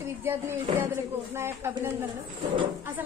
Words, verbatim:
విద్యార్థి విద్యార్థులకు నా యొక్క అభినందనలు. అసలు